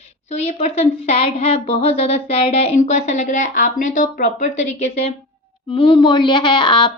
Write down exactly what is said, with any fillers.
सो ये person sad है, बहुत ज़्यादा सैड है। इनको ऐसा लग रहा है आपने तो प्रॉपर तरीके से मुँह मोड़ लिया है, आप